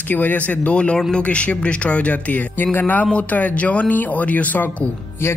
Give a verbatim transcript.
की वजह से दो लॉन्डो की शिप डिस्ट्रॉय हो जाती है जिनका नाम होता है जॉनी और युसाकू। यह